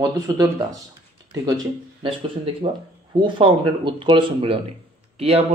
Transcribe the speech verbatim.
मधुसूदन दास। ठीक अच्छे। Next question देखिबा हु फाउंडेड उत्कल सम्मेलन किए